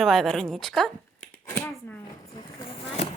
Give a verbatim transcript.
Відкривай, Веронічка. Я знаю, як це відкривати.